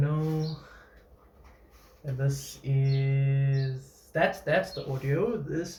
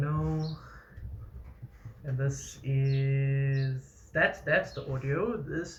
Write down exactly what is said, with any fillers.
No. And this is that's that's the audio. This